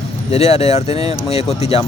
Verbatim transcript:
Jadi A D A R T ini mengikuti zaman.